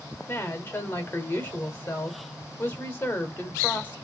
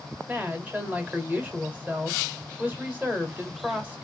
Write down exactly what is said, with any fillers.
Madge, unlike her usual self, was reserved and frosty.